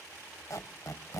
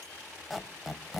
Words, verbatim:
(no speech)